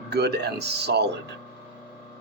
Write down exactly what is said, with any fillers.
good and solid.